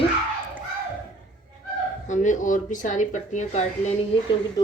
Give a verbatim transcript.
हमें और भी सारी पट्टियाँ काट लेनी है क्योंकि